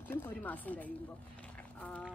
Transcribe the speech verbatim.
ഒരു മാസം കഴിയുമ്പോൾ